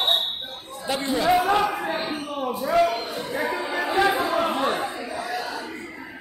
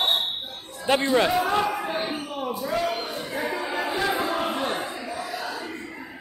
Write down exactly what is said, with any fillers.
W ref.